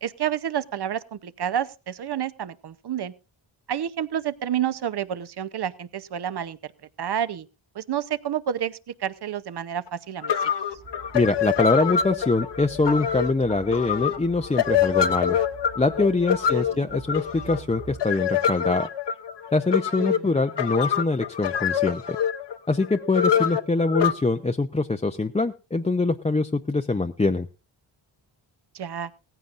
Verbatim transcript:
Es que a veces las palabras complicadas, te soy honesta, me confunden. Hay ejemplos de términos sobre evolución que la gente suele malinterpretar y pues no sé cómo podría explicárselos de manera fácil a mis hijos. Mira, la palabra mutación es solo un cambio en el A D N y no siempre es algo malo. La teoría en ciencia es una explicación que está bien respaldada. La selección natural no es una elección consciente. Así que puedes decirles que la evolución es un proceso sin plan, en donde los cambios útiles se mantienen. Ya.